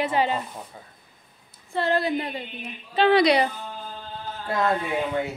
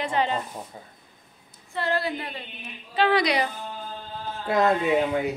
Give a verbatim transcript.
सारा सारा गंदा कर दिया। कहाँ गया कहाँ गया भाई?